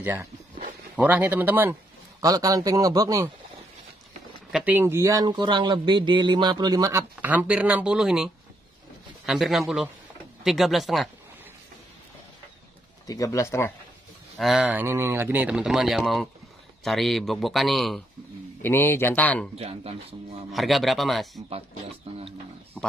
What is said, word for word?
Ya, murah nih teman-teman. Kalau kalian pengen ngeblok nih, ketinggian kurang lebih di lima puluh lima up, hampir enam puluh ini, hampir enam puluh, tiga belas setengah, tiga belas setengah. Nah, ini nih lagi nih teman-teman yang mau cari blok-blokan nih. Ini jantan. Jantan semua. Mas. Harga berapa mas? empat belas setengah mas.